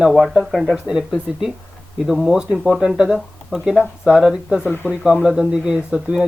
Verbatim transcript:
Water conducts electricity, ಇದು most important ಅದ. ಓಕೆನಾ. ಸಾರರಿಕ್ತ ಸಲ್ಫ್ಯೂರಿಕ್ ಆಮ್ಲದೊಂದಿಗೆ ಸತುವಿನ